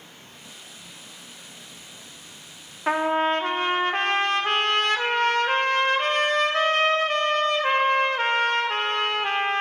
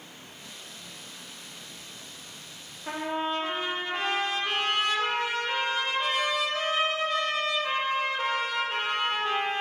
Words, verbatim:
(no speech)